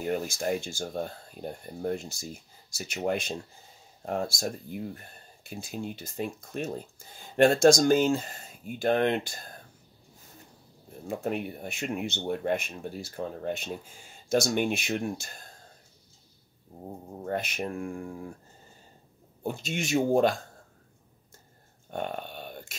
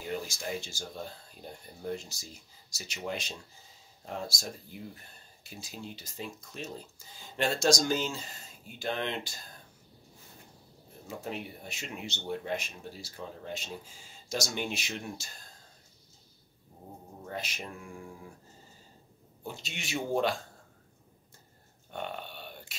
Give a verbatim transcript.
the early stages of a you know emergency situation, uh, so that you continue to think clearly. Now that doesn't mean you don't. I'm not going to. I shouldn't use the word ration, but it is kind of rationing. Doesn't mean you shouldn't ration or use your water uh,